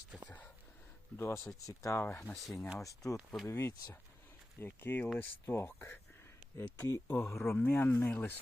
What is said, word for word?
Таке досить цікаве насіння. Ось тут, подивіться, який листок, який огроменний листок.